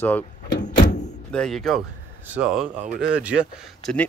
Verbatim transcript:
So there you go. So I would urge you to nip